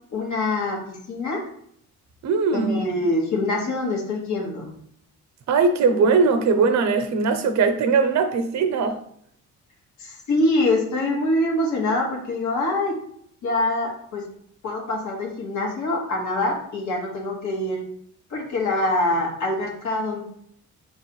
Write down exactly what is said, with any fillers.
una piscina en Mm. el gimnasio donde estoy yendo. Ay, qué bueno, qué bueno en el gimnasio que ahí tengan una piscina. Sí, estoy muy emocionada porque digo, ay, ya pues puedo pasar del gimnasio a nadar y ya no tengo que ir porque la alberca